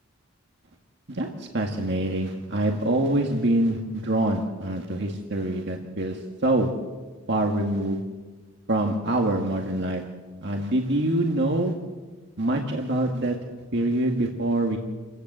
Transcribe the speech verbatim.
That's fascinating. I've always been drawn uh, to history that feels so far removed from our modern life. Uh, did you know much about that period before we